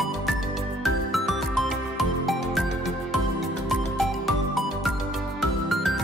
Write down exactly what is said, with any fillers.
(no speech)